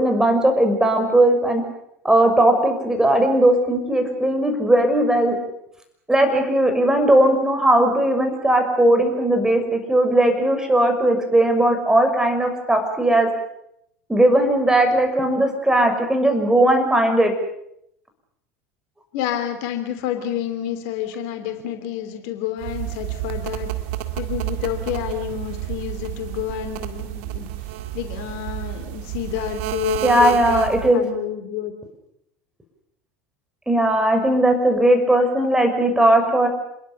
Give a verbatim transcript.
a bunch of examples and uh, topics regarding those things. He explained it very well. Like if you even don't know how to even start coding from the basic, he would let you sure to explain about all kind of stuff he has given in that, like from the scratch. You can just go and find it. Yeah, thank you for giving me suggestion. I definitely used to go and search for that. If it is okay, I mostly used to go and like, uh, see the articles Yeah, and yeah, it is. videos. Yeah, I think that's a great person. Like he thought for